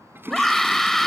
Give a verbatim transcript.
(no speech)